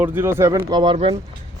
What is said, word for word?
four zero seven cover van